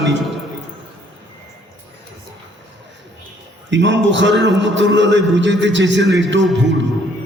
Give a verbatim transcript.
ইমাম বুখারী রহমতুল্লাহ আলাইহি বুঝাইতে চেয়েছেন এটাও ভুল।